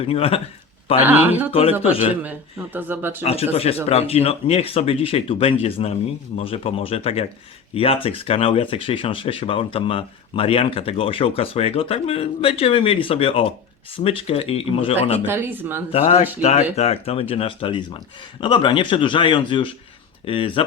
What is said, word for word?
pani A, no w kolektorze. Zobaczymy. No to zobaczymy. A czy to się sprawdzi? Będzie. No niech sobie dzisiaj tu będzie z nami, może pomoże, tak jak Jacek z kanału Jacek sześćdziesiąt sześć, chyba on tam ma Marianka, tego osiołka swojego, tak my będziemy mieli sobie o smyczkę i, i może Taki ona będzie. Talizman. Tak, tak, tak, to będzie nasz talizman. No dobra, nie przedłużając już, yy,